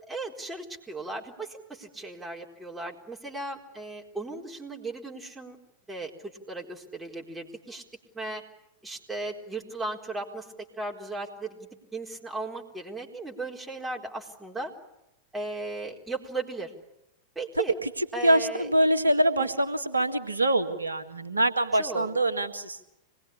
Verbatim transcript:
Evet, dışarı çıkıyorlar, bir basit basit şeyler yapıyorlar. Mesela, eee, onun dışında geri dönüşüm de çocuklara gösterilebilir. Dikiş dikme, işte, yırtılan çorap nasıl tekrar düzeltilir, gidip yenisini almak yerine, değil mi? Böyle şeyler de aslında, eee, yapılabilir. Peki, Tabii, küçük bir yaşta eee böyle şeylere başlanması bence güzel olur yani. Hani, nereden başlandığı çok. önemsiz.